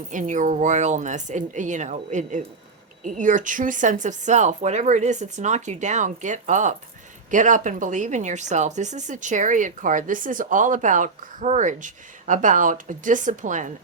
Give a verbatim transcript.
in your royalness, and you know, it, it, your true sense of self, whatever it is that's knocked you down, get up. Get up and believe in yourself. This is the Chariot card. This is all about courage, about discipline,